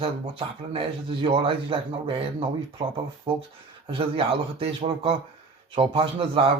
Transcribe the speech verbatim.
said, what's happening there? I said, is he alright? He's like, not really, no, he's proper fucked. I said, yeah, look at this, what I've got. So passing the driver